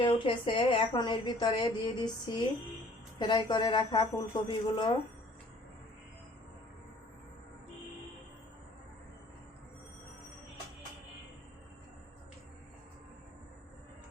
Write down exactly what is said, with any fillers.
উঠেছে। এখন এর ভিতরে দিয়ে দিচ্ছি ফ্রাই করে রাখা ফুলকপিগুলো।